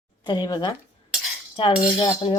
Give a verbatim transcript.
तर हे बघा चार वेळेस जर आपण